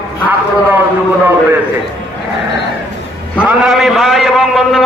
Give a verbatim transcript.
ছাত্রদল যুবদল রয়েছে। সংগ্রামী ভাই এবং বন্ধু